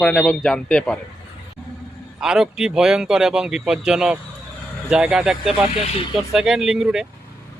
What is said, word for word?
করেন এবং জানতে পারেন। আরও একটি ভয়ঙ্কর এবং বিপজ্জনক জায়গা দেখতে পাচ্ছেন শিলচর সেকেন্ড লিঙ্ক রোডে।